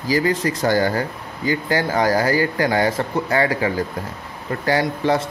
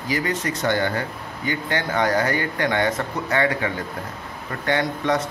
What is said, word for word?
ये भी सिक्स आया है, ये टेन आया है, ये टेन आया है, सबको ऐड कर लेते हैं। तो टेन प्लस